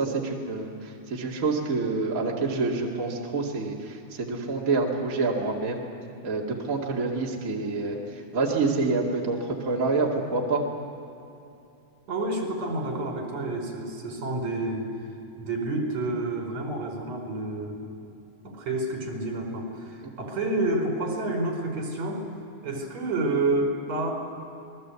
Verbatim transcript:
c'est une, c'est une chose que, à laquelle je, je pense trop, c'est, c'est de fonder un projet à moi-même, euh, de prendre le risque et euh, vas-y, essayer un peu d'entrepreneuriat, pourquoi pas. Ah oui, je suis totalement d'accord avec toi et ce, ce sont des, des buts euh, vraiment raisonnables euh, après ce que tu me dis maintenant. Après, euh, pour passer à une autre question, est-ce que tu as